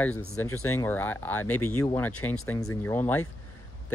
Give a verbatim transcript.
this is interesting, or I, I maybe you want to change things in your own life,